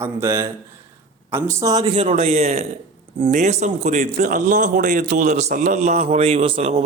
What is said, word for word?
அந்த அன்சாரிகளுடைய நேசம் குறித்து அல்லாஹுடைய தூதர் ஸல்லல்லாஹு அலைஹி வஸல்லம்